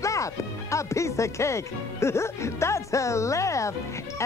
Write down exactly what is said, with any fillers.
flap, a piece of cake. That's a laugh.